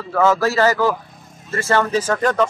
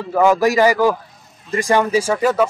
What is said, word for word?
गइरहेको दृश्य हामी देख्न सक्यो।